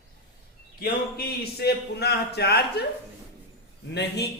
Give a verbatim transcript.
क्योंकि इसे पुनः चार्ज नहीं